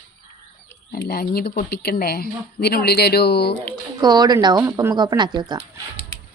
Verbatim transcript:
അല്ല ഇനി ഇത് പൊട്ടിക്കണ്ടേ? ഇതിനുള്ളിലൊരു കോഡ് ഉണ്ടാവും, അപ്പോൾ നമുക്ക് ഓപ്പൺ ആക്കി വെക്കാം.